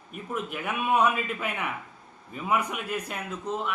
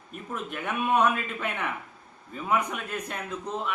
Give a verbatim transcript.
ఇప్పుడు జగన్మోహన్ రెడ్డి పైన విమర్శలు చేసేందుకు